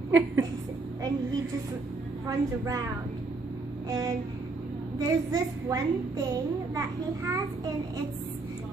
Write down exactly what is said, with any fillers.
And he just runs around. And there's this one thing that he has, and it's